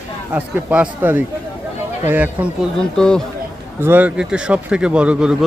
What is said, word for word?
আজকে পাঁচ তারিখ, তাই এখন পর্যন্ত রয়্যাল গেটের সব থেকে বড় গরু